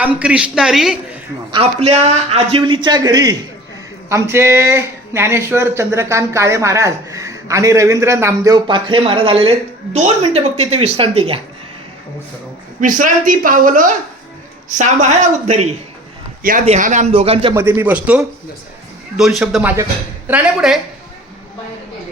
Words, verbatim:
रामकृष्णारी आपल्या आजिवलीच्या घरी आमचे ज्ञानेश्वर चंद्रकांत काळे महाराज आणि रवींद्र नामदेव पाखरे महाराज आलेले आहेत. दोन मिनिटं फक्त इथे विश्रांती घ्या. विश्रांती पावलं सांभाळा उद्धरी या देहाने आम दोघांच्या मध्ये मी बसतो. दोन शब्द माझ्याकडे राणे पुढे